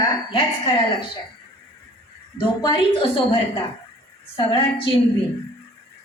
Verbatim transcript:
ह्याच खऱ्या लक्षात. दुपारीच असो भरता सगळा चिनबिन.